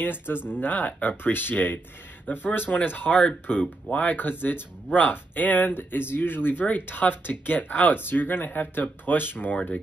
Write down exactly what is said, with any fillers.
penis does not appreciate. The first one is hard poop. Why? Because it's rough and is usually very tough to get out, so you're gonna have to push more to